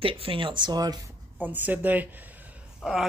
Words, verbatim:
that thing outside on Saturday. Uh,